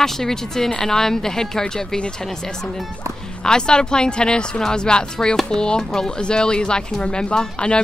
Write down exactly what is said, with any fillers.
Ashley Richardson, and I'm the head coach at Vena Tennis Essendon. I started playing tennis when I was about three or four, or as early as I can remember. I know